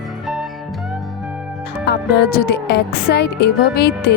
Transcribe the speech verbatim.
আপনারা যদি এক সাইড এভাবেই তেল